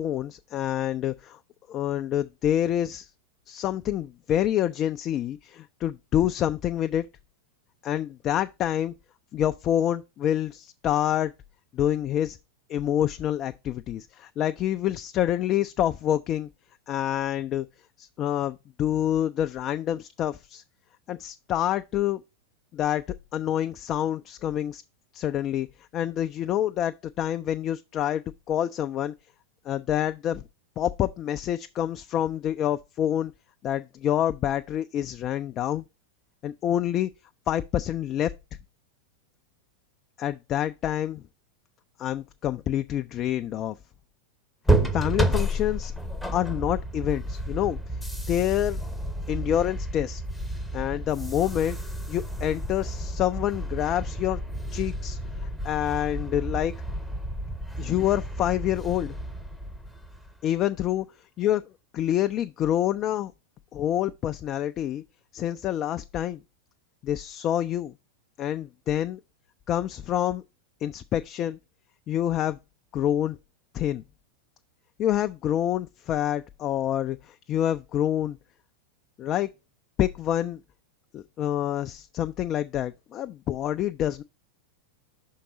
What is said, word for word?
phones, and and there is something very urgency to do something with it, and that time your phone will start doing his emotional activities, like he will suddenly stop working and uh, do the random stuffs and start uh, that annoying sounds coming s- suddenly. And the, you know that the time when you try to call someone, uh, that the pop-up message comes from the, your phone, that your battery is ran down and only five percent left. At that time I'm completely drained off. Family functions are not events, you know, they're endurance tests. And the moment you enter, someone grabs your cheeks and like you are five year old, even though you're clearly grown a whole personality since the last time they saw you. And then comes from inspection, you have grown thin, you have grown fat, or you have grown, like, pick one, uh, something like that. My body does